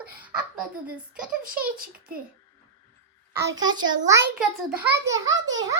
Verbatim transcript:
atmadınız. Kötü bir şey çıktı. Arkadaşlar like atın. Hadi hadi hadi.